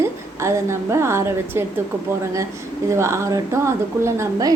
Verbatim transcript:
அதை நம்ம ஆற வச்சு எடுத்துக்க போகிறோங்க. இது ஆறட்டும். அதுக்குள்ளே நம்ம